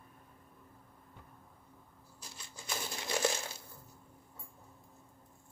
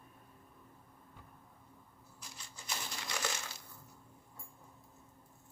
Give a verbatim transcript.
(no speech)